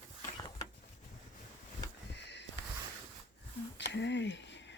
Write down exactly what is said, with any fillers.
Okay.